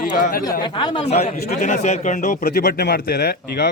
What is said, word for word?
ಈಗ ಇಷ್ಟು ಜನ ಸೇರ್ಕೊಂಡು ಪ್ರತಿಭಟನೆ ಮಾಡ್ತಾರೆ. ಈಗ